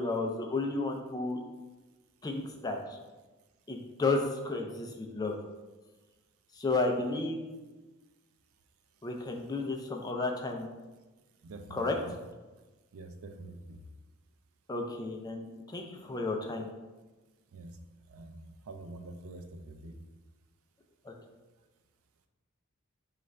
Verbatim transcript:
I was the only one who thinks that it does coexist with love. So I believe we can do this some other time. Definitely. Correct? Yes, definitely. Okay, then thank you for your time. Yes, and have a wonderful rest of your day. Okay.